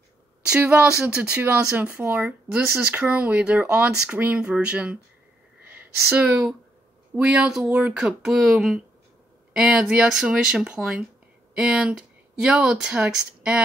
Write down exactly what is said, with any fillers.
two thousand to two thousand four, this is currently their on-screen version. So, we have the word kaboom and the exclamation point and yellow text and